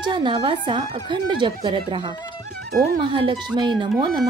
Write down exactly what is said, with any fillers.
च्या नावाचा अखंड जप करत राहा. ओम महालक्ष्मी नमो नमः.